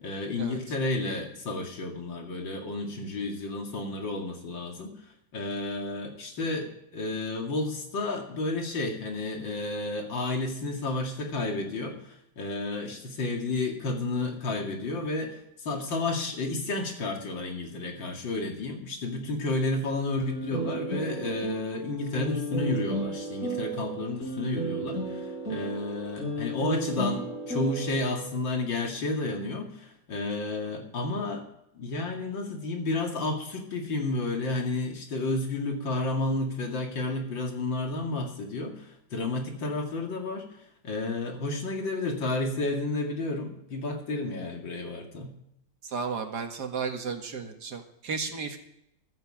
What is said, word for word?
Ee, Evet. İngiltere ile savaşıyor bunlar, böyle on üçüncü yüzyılın sonları olması lazım. Ee, işte e, Wallace'da böyle şey, hani e, ailesini savaşta kaybediyor. Ee, işte sevdiği kadını kaybediyor ve sa- savaş e, isyan çıkartıyorlar İngiltere'ye karşı, öyle diyeyim. İşte bütün köyleri falan örgütlüyorlar ve e, İngiltere'nin üstüne yürüyorlar. İşte İngiltere kamplarının üstüne yürüyorlar. Ee, Hani o açıdan çoğu şey aslında hani gerçeğe dayanıyor. Ee, ama yani nasıl diyeyim, biraz da absürt bir film böyle. Hani işte özgürlük, kahramanlık, fedakarlık, biraz bunlardan bahsediyor. Dramatik tarafları da var. Ee, Hoşuna gidebilir. Tarih sevdiğini de biliyorum. Bir bak derim yani Braveheart'a. Tamam abi, ben sana daha güzel bir şey önereceğim. Catch Me If